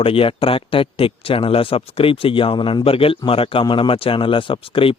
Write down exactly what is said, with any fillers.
நம்மளுடைய tractor tech சேனலை subscribe செய்யாத நண்பர்கள் மறக்காம நம்ம சேனலை சப்ஸ்கிரைப்